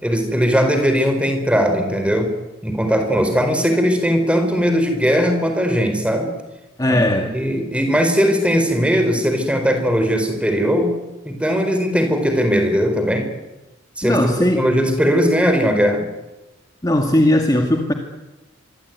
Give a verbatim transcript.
eles, eles já deveriam ter entrado, entendeu? Em contato conosco. A não ser que eles tenham tanto medo de guerra quanto a gente, sabe? É. E, e, mas se eles têm esse medo, se eles têm uma tecnologia superior, então eles não têm por que ter medo, entendeu? Também. Se eles Não, têm sim. tecnologia superior, eles ganhariam a guerra. Não, sim, e assim, eu fico